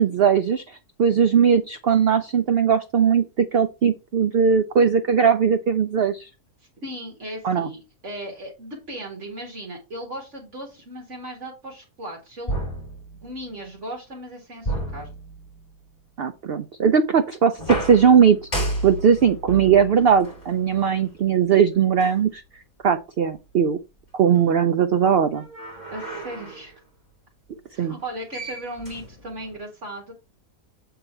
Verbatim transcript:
desejos. Depois os miúdos, quando nascem, também gostam muito daquele tipo de coisa que a grávida teve desejo, Sim, é ou não? assim. É- é- depende, imagina. Ele gosta de doces, mas é mais dado para os chocolates. Ele, gominhas, gosta, mas é sem açúcar. Ah, pronto. Até pode, posso ser que seja um mito. Vou dizer assim, comigo é verdade. A minha mãe tinha desejo de morangos. Kátia, eu como morangos a toda hora. A sério. Sim. Olha, quer saber um mito também engraçado?